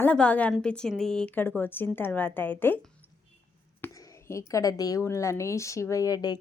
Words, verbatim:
చాలా బాగా అనిపించింది ఇక్కడికి వచ్చిన తర్వాత అయితే. ఇక్కడ దేవుళ్ళని శివయ్య డె